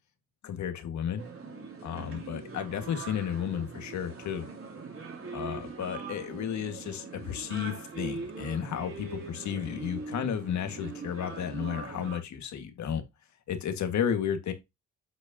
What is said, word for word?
compared to women. Um, but I've definitely seen it in women for sure too. Uh, but it really is just a perceived thing and how people perceive you. You kind of naturally care about that no matter how much you say you don't. It's it's a very weird thing